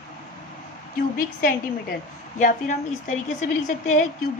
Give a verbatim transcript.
cubic centimetre, या फिर हम इस तरीके से भी लिख सकते हैं क्यूबिक